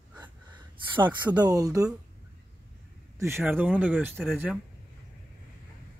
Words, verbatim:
Saksı da oldu. Dışarıda onu da göstereceğim.